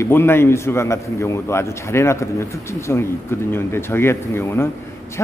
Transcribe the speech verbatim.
못나이 미술관 같은 경우도 아주 잘 해놨거든요. 특징성이 있거든요. 근데 저희 같은 경우는